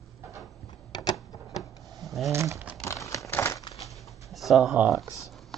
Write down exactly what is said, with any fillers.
Man, I saw hawks.